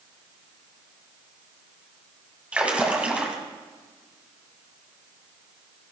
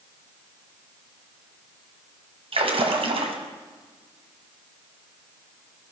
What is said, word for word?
(no speech)